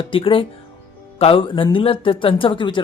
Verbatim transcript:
तिकडे काव नंदीला त्यांचा वकील विचार